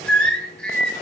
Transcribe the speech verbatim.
(no speech)